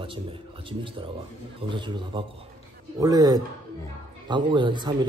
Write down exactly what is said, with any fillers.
아침에 아침 일찍 따라가 검사 진료 다 받고 원래 방콕에서 이, 삼 일